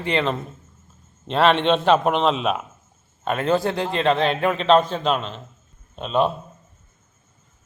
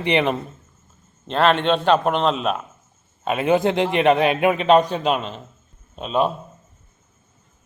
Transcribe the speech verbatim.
എന്ത് ചെയ്യണം? ഞാൻ അലി ജോസിൻ്റെ അപ്പനൊന്നല്ല. അലി ജോസ് എന്തെങ്കിലും ചെയ്യട്ടെ, അത് എന്നെ വിളിക്കേണ്ട ആവശ്യം എന്താണ്? ഹലോ